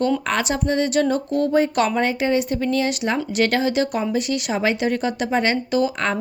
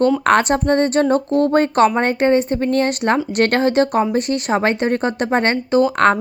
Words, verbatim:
আজ আপনাদের জন্য খুবই কমন একটা রেসিপি নিয়ে আসলাম, যেটা হয়তো কম বেশি সবাই তৈরি করতে পারেন। তো আমি